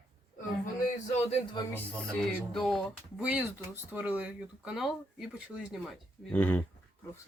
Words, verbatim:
Вони за один-два місяці до виїзду створили ютуб канал і почали знімати відео про все.